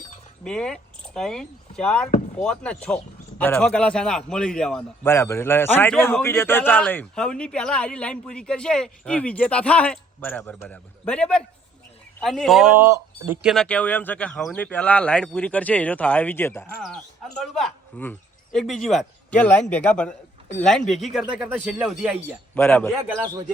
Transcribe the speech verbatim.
બે ત્રણ ચાર પાંચ ને છ છ ગ્લાસ એના હાથમાં લઈ જવાના બરાબર એટલે સાઈડમાં મૂકી દે તો ચાલે હવની પહેલા આરી લાઈન પૂરી કરશે ઈ વિજેતા થાય બરાબર બરાબર બરાબર અને તો ડિક્કેના કેવું એમ છે કે હવની પહેલા લાઈન પૂરી કરશે એનો થાય વિજેતા હા અને બળુબા હમ એક બીજી વાત કે લાઈન ભેગા લાઈન ભેગી કરતા કરતા છેલ્લે સુધી આવી ગયા બરાબર બે ગ્લાસ